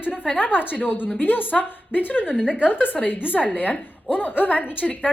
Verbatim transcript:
Betül'ün Fenerbahçeli olduğunu biliyorsa Betül'ün önüne Galatasaray'ı güzelleyen, onu öven içerikler